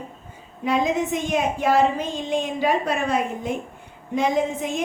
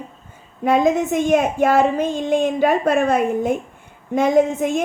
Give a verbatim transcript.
நல்லது செய்ய யாருமே இல்லை என்றால் பரவாயில்லை. நல்லது செய்ய